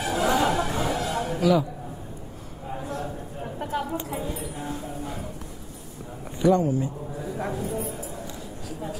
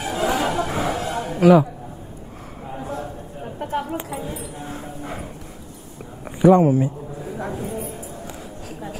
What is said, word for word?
लो तब तक आप लोग खाइए। खिलाओ मम्मी।